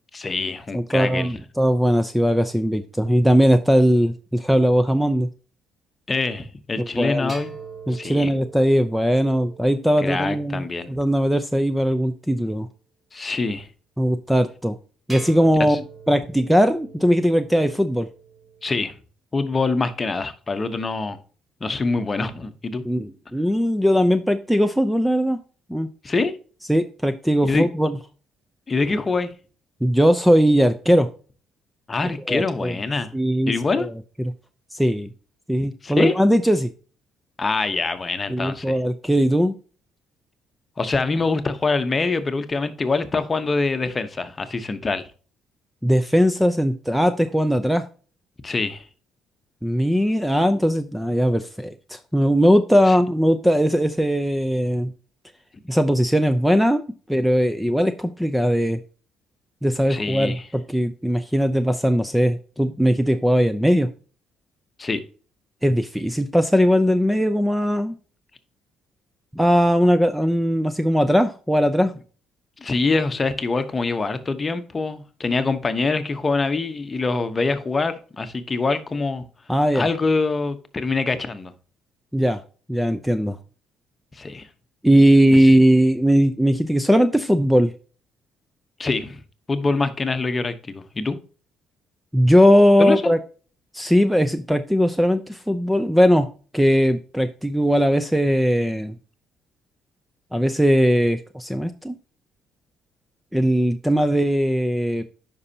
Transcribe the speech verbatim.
Sí, un Son crack todos, él. todos buenas y vacas invictos. Y también está el, el Jaula Bojamonde, Eh, que el es chileno bueno. hoy. El chileno que Sí, está ahí es bueno. Ahí estaba crack tratando, también. tratando de meterse ahí para algún título. Sí, Me gusta harto. Y así ya como s- practicar, tú me dijiste que practicabas fútbol. sí, fútbol más que nada. Para el otro no, no soy muy bueno. ¿Y tú? Mm, mm, yo también practico fútbol, la verdad. Mm, ¿Sí? sí, practico ¿Y de, fútbol. y de qué jugáis? Yo soy arquero. Ah, Soy arquero, arquero. buena. Sí, ¿Y sí, bueno? arquero. Sí, sí. Por lo que me han ¿Sí? dicho, sí. Ah, ya, buena Sí, entonces. juego de arquero, ¿y tú? O sea, a mí me gusta jugar al medio, pero últimamente igual he estado jugando de defensa, así central. Defensa central. Ah, estás jugando atrás. Sí. Mira, ah, entonces, ah, ya, perfecto. Me, me gusta, me gusta ese, ese- esa posición es buena, pero eh, igual es complicada de, de saber Sí, jugar, porque imagínate pasar, no sé, tú me dijiste que jugabas ahí en medio. sí. Es difícil pasar igual del medio como a, a una, ca- a un- así como atrás, jugar atrás. Sí, o sea, es que igual como llevo harto tiempo, tenía compañeros que jugaban a mí y los veía jugar, así que igual como Ah, ya, algo terminé cachando. ya, ya entiendo. Sí. Es- Y me, me dijiste que solamente fútbol. Sí, fútbol más que nada es lo que practico. ¿Y tú? ¿Solo Yo eso? prac- sí, prac- practico solamente fútbol. Bueno, que practico igual a veces, a veces, ¿cómo se llama esto? El tema de